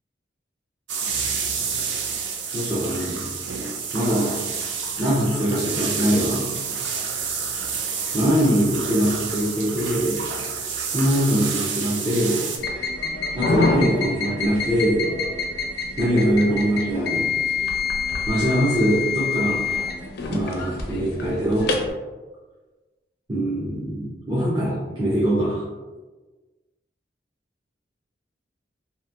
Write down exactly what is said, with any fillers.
Non so, no, no, non sono la situazione, no, non sono la situazione, no, non sono la situazione, ma come la situazione,何を食べるかもないやね。まあじゃあまずどっからまあ変えてを、うん、ご飯から決めていこうか。